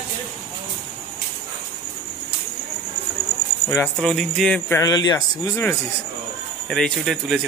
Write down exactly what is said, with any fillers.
রাস্তার ওদিক দিয়ে প্যারালালি আসছে, বুঝতে পেরেছিস? এরা এই ছবিটাই তুলেছে।